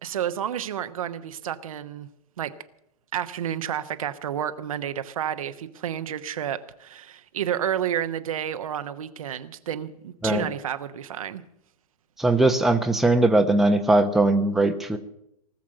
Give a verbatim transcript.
So as long as you aren't going to be stuck in like afternoon traffic after work Monday to Friday, if you planned your trip either earlier in the day or on a weekend, then two Right. ninety-five would be fine. So I'm just I'm concerned about the ninety-five going right through.